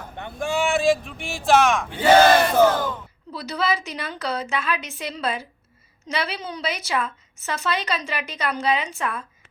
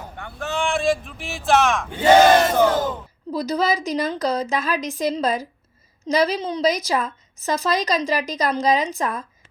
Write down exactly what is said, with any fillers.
कामगार एकजुटीचा बुधवार दिनांक दहा डिसेंबर नवी मुंबईच्या सफाई कंत्राटी कामगारांचा